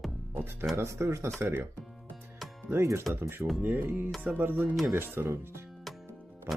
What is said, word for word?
Od teraz to już na serio. No idziesz na tą siłownię i za bardzo nie wiesz co robić.